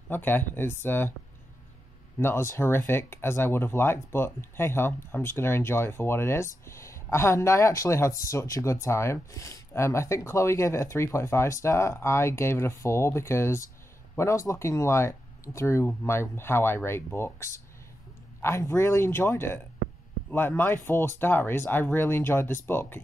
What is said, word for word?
Okay, it's uh, not as horrific as I would have liked, but hey ho, I'm just going to enjoy it for what it is. And I actually had such a good time. Um, I think Chloe gave it a three point five star. I gave it a four because when I was looking like through my how I rate books, I really enjoyed it. Like, my four star is I really enjoyed this book.